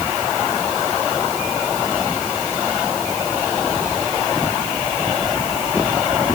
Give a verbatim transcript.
(no speech)